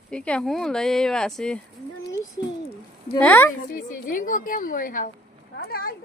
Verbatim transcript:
Cái cái hú lấy bà xí. Hả? Xí xí dính có kem mùi hào.